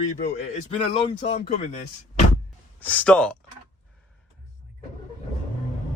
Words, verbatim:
rebuilt it. It's been a long time coming, this. Stop.